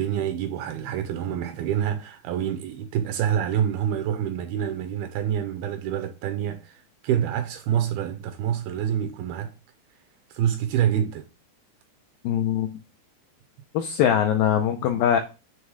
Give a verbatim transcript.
يجيبوا الحاجات اللي هم محتاجينها، او تبقى سهل عليهم ان هم يروحوا من مدينة لمدينة تانية، من بلد لبلد تانية كده. عكس في مصر، انت في مصر لازم يكون معاك فلوس كتيرة جدا. مم، بص يعني انا ممكن بقى